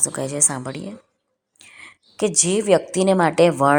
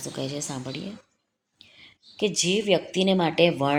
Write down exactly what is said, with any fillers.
શું કહે છે સાંભળીએ કે જે વ્યક્તિને માટે વર્ણ